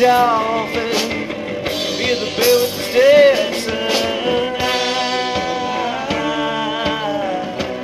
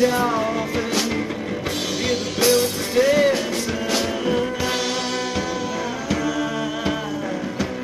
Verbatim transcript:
Dolphin, be the bird with the dead sun.